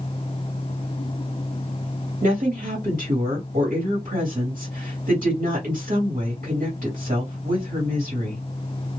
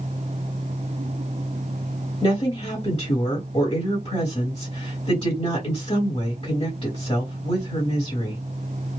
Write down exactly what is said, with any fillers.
Nothing happened to her or in her presence that did not in some way connect itself with her misery.